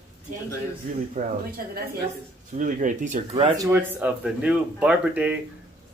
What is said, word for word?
Thank you. Really proud. Muchas gracias. It's really great. These are graduates of the new Barber Day